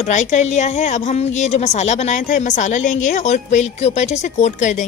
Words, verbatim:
Dry कर लिया है। अब हम ये जो मसाला बनाया था, ये मसाला लेंगे और क्विल के ऊपर अच्छे से कोट कर देंगे।